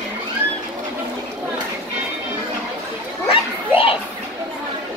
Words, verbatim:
What's this?